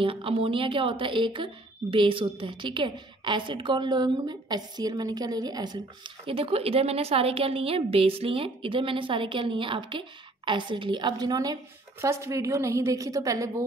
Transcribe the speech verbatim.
Ammonia क्या होता है, एक बेस होता है, ठीक है। एसिड कौन लूँगी मैं, एच सी एल मैंने क्या ले लिया, एसिड। ये देखो इधर मैंने सारे क्या लिए हैं, बेस लिए हैं, इधर मैंने सारे क्या लिए हैं, आपके एसिड लिए। अब जिन्होंने फर्स्ट वीडियो नहीं देखी तो पहले वो